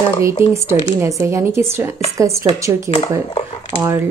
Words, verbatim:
rating steadiness है, यानी कि इसका स्ट्रक्चर के ऊपर, और